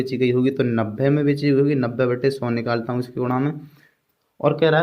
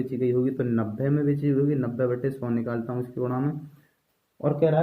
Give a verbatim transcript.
बेची गई होगी तो नब्बे में बेची गई होगी। नब्बे बटे सौ निकालता हूँ इसके गुणा में, और कह रहा है